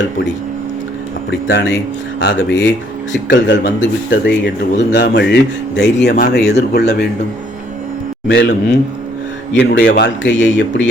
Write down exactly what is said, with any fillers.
பிடி. அப்படித்தானே? ஆகவே சிக்கல்கள் வந்துவிட்டதே என்று ஒதுங்காமல் தைரியமாக எதிர்கொள்ள வேண்டும். மேலும் என்னுடைய வாழ்க்கையை எப்படி